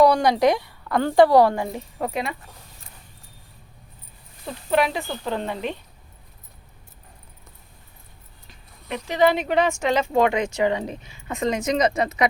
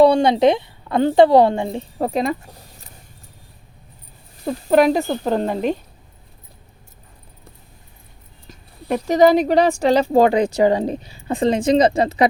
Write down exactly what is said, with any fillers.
బాగుందంటే అంత బాగుందండి. ఓకేనా, సూపర్ అంటే సూపర్ ఉందండి. ప్రతిదానికి కూడా స్టెల్ ఆఫ్ బార్డర్ ఇచ్చాడండి. అసలు నిజంగా